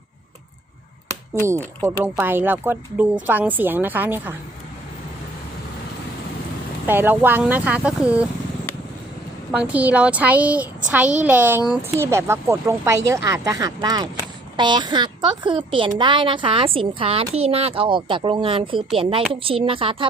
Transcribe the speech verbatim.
นี่กดลงไปเราก็ดูฟังเสียงนะคะนี่ค่ะแต่ระวังนะคะก็คือบางทีเราใช้ใช้แรงที่แบบว่ากดลงไปเยอะอาจจะหักได้แต่หักก็คือเปลี่ยนได้นะคะสินค้าที่นาคเอาออกจากโรงงานคือเปลี่ยนได้ทุกชิ้นนะคะถ้า